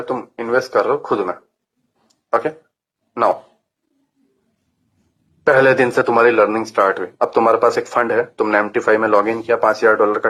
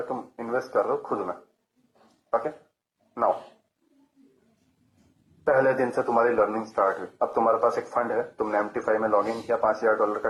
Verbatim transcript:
तुम इन्वेस्ट कर रहे हो खुद में। ओके नाउ पहले दिन से तुम्हारी लर्निंग स्टार्ट हुई, अब तुम्हारे पास एक फंड है, तुमने एम टी फाइव में लॉग इन किया, पांच हजार डॉलर का